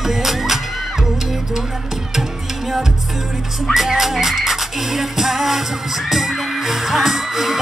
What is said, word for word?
오늘도 난 기타 뛰며 소리친다 이렇다 잠시 동안 내